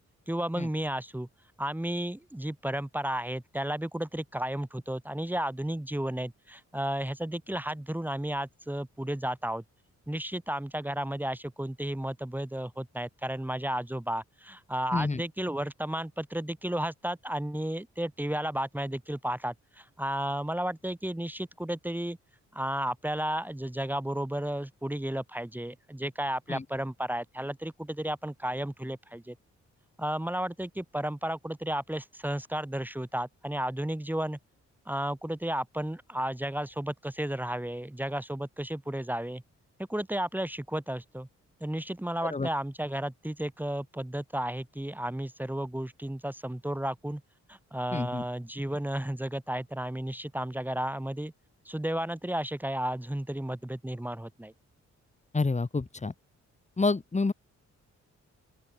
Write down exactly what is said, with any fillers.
किंवा मग हं. मी असू, आम्ही जी परंपरा आहे त्याला बी कुठेतरी कायम ठेवतो आणि जे आधुनिक जीवन आहे अ, ह्याचा देखील हात धरून आम्ही आज अ, पुढे जात आहोत. निश्चित आमच्या घरामध्ये असे कोणतेही मतभेद अ, होत नाहीत. कारण माझे आजोबा अ, हं, आज हं. देखील वर्तमानपत्र देखील वाचतात आणि ते टीव्हीला बातम्या देखील पाहतात. अ, मला वाटतंय की निश्चित कुठेतरी अ, आपल्याला ज जगाबरोबर अ, पुढे गेलं पाहिजे. जे काही आपल्या हं. परंपरा आहेत ह्याला तरी कुठेतरी आपण कायम ठेवले पाहिजेत. अ, मला वाटतं की परंपरा कुठेतरी आपले संस्कार दर्शवतात आणि आधुनिक जीवन अ, कुठेतरी आपण आ, जगासोबत कसे राहावे, जगासोबत कसे पुढे जावे, हे कुठेतरी आपल्याला शिकवत असतो. तर निश्चित मला वाटतं बरोबर. आमच्या घरात तीच एक अ, पद्धत आहे की आम्ही सर्व गोष्टींचा समतोल राखून हं, हं. अ, जीवन अ, जगत आहे. तर आम्ही निश्चित आमच्या घरामध्ये सुदैवानं तरी असे काही अजून तरी मतभेद निर्माण होत नाहीत. अरे वाह! खूप छान. मग मी